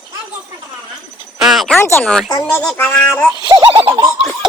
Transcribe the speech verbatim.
Count చేయమా. తొమ్మిది పదహారు